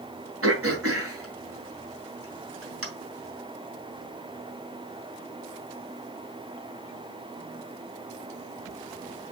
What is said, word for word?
(no speech)